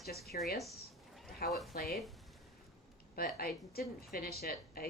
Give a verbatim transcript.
Just curious how it played, but I didn't finish it. I